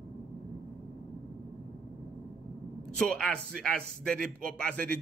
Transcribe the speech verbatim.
So as as the as the